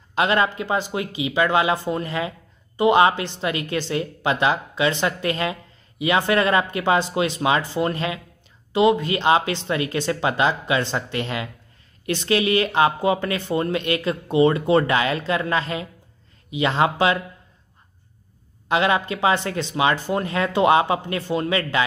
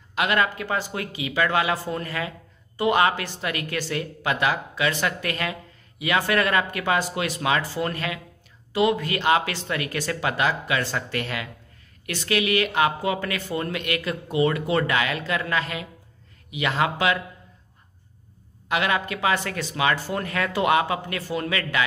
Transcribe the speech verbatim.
अगर आपके पास कोई कीपैड वाला फ़ोन है तो आप इस तरीके से पता कर सकते हैं, या फिर अगर आपके पास कोई स्मार्टफोन है तो भी आप इस तरीके से पता कर सकते हैं। इसके लिए आपको अपने फ़ोन में एक कोड को डायल करना है। यहाँ पर अगर आपके पास एक स्मार्टफोन है तो आप अपने फ़ोन में डायल